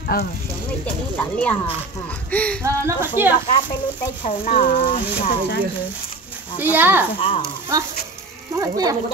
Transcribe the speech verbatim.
ờ chúng mình chạy đi tả lia hả nó có chia cá bên lúc tay chờ nó đi gì á nó có chia